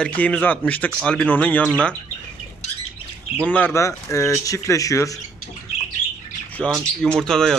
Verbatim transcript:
Erkeğimizi atmıştık albinonun yanına. Bunlar da e, çiftleşiyor. Şu an yumurtada yatıyor.